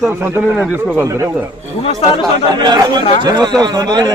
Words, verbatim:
సొంతంగా తీసుకోగలుగుతారా?